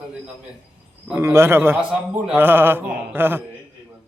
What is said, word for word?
બરાબર